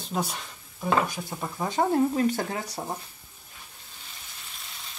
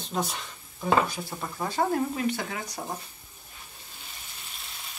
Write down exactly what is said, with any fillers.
У нас протушатся баклажаны, и мы будем собирать салат.